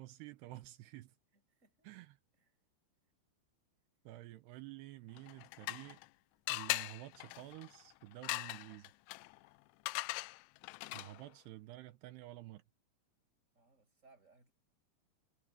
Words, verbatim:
بسيطة بسيطة. طيب قول لي مين الفريق اللي ما هبطش خالص في الدوري الإنجليزي؟ ما هبطش للدرجة التانية ولا مرة. اه بس صعب يعني.